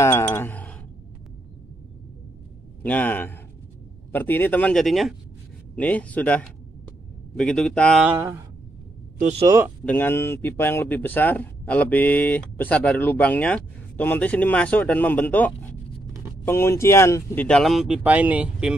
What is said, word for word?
Nah, seperti ini teman jadinya. Nih sudah. Begitu kita tusuk dengan pipa yang lebih besar, lebih besar dari lubangnya, otomatis ini masuk dan membentuk penguncian di dalam pipa ini.